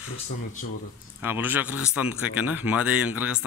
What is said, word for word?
Qirg'izistondan chiqib o'tadi. Ha, bular Qirg'izistonlik ekan, ha? Ma degan Qirg'iziston